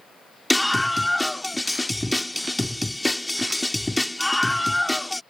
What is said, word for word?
(no speech)